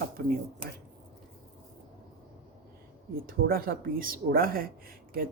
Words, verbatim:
अपने ऊपर। ये थोड़ा सा पीस उड़ा है, कहते